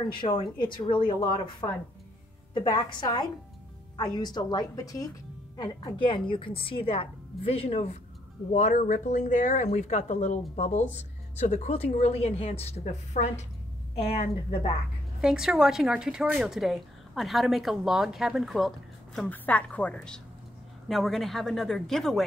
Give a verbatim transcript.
and showing. It's really a lot of fun. The back side, I used a light batik, and again, you can see that vision of water rippling there, and we've got the little bubbles. So the quilting really enhanced the front and the back. Thanks for watching our tutorial today on how to make a log cabin quilt from fat quarters. Now we're going to have another giveaway